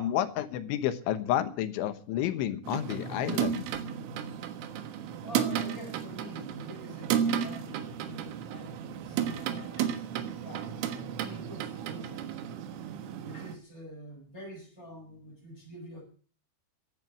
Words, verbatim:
What are the biggest advantage of living on the island? Which is uh, very strong, which which give you